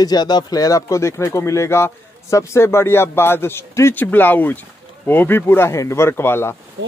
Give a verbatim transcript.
ज्यादा फ्लेयर आपको देखने को मिलेगा। सबसे बढ़िया बात स्टिच ब्लाउज, वो भी पूरा हैंडवर्क वाला।